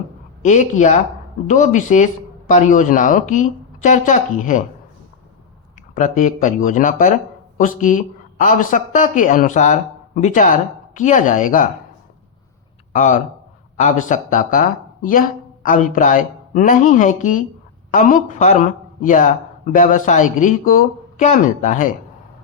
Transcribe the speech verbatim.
एक या दो विशेष परियोजनाओं की चर्चा की है। प्रत्येक परियोजना पर उसकी आवश्यकता के अनुसार विचार किया जाएगा और आवश्यकता का यह अभिप्राय नहीं है कि अमुक फर्म या व्यवसाय गृह को क्या मिलता है।